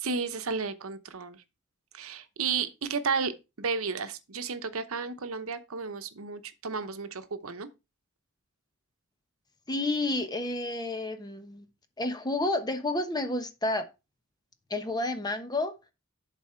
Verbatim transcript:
Sí, se sale de control. ¿Y, y qué tal bebidas? Yo siento que acá en Colombia comemos mucho, tomamos mucho jugo, ¿no? Sí, em, el jugo de jugos me gusta el jugo de mango.